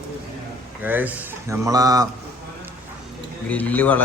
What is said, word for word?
guys നമ്മളാ grill വളരെ